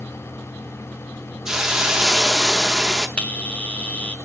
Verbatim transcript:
(no speech)